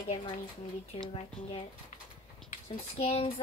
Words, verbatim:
get money from YouTube, I can get some skins